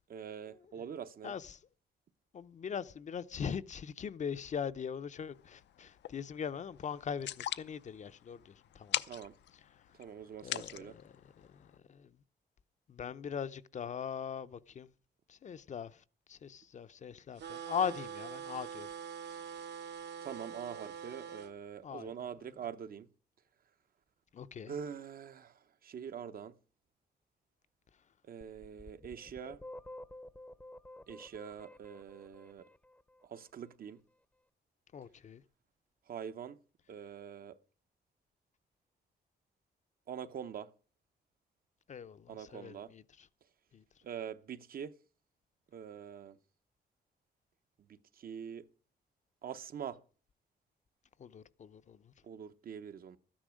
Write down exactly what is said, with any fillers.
Ee, olabilir aslında ya. Az, o biraz biraz çirkin bir eşya diye onu çok diyesim gelmedi ama puan kaybetmekten iyidir gerçi. Doğru diyorsun. Tamamdır. Tamam. Tamam, o zaman sen söyle. Ee, ben birazcık daha bakayım. Sesli harf, sessiz harf, sesli harf. A diyeyim ya, ben A diyorum. Tamam, A harfi. Ee, o A zaman A direkt Arda diyeyim. Okey. Ee, şehir Ardahan. Ee, eşya eşya ee, askılık diyeyim. Okey. Hayvan ee, anakonda. Eyvallah. Anakonda. Severim. İyidir. İyidir. Ee, bitki ee, bitki asma Olur, olur, olur. olur diyebiliriz onu.